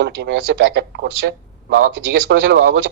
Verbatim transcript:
টিমে গেছে প্যাকেট করছে, বাবাকে জিজ্ঞেস করেছিল, বাবা বলছে